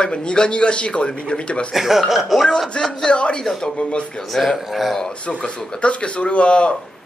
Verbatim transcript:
今苦々しい顔でみんな見てますけど俺は全然ありだと思いますけどね。ああそうかそうか、確かにそれは